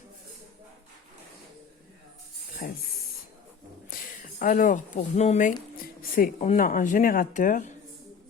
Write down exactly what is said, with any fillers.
treize. Alors, pour nommer, c'est on a un générateur